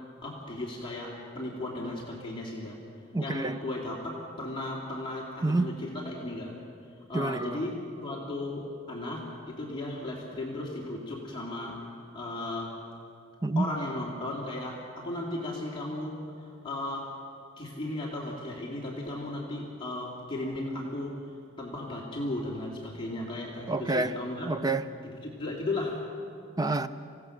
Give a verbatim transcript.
oh deus kayak penipuan dan lain sebagainya sih ya. Yang okay. gue dapat pernah pernah hmm? ada cerita kayak gini kan. Uh, jadi waktu anak itu dia live stream terus dibujuk sama uh, hmm? orang yang nonton kayak aku nanti kasih kamu uh, gift ini atau hadiah ini tapi kamu nanti uh, kirimin aku tanpa baju dan lain sebagainya kayak oke oke gitu lah.